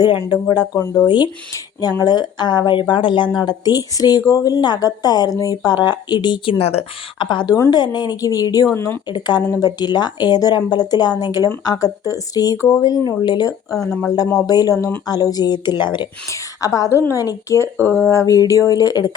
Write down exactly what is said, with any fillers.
രണ്ടും കൂടെ കൊണ്ടുപോയി ഞങ്ങൾ വഴിപാടെല്ലാം നടത്തി. ശ്രീകോവിലിനകത്തായിരുന്നു ഈ പറ ഇടിയിക്കുന്നത്. അപ്പോൾ അതുകൊണ്ട് തന്നെ എനിക്ക് വീഡിയോ ഒന്നും എടുക്കാനൊന്നും പറ്റില്ല. ഏതൊരമ്പലത്തിലാണെങ്കിലും അകത്ത് ശ്രീകോവിലിനുള്ളിൽ നമ്മളുടെ മൊബൈലൊന്നും അലോ ചെയ്യത്തില്ല അവർ. അപ്പോൾ അതൊന്നും എനിക്ക് വീഡിയോയിൽ എടുക്കാൻ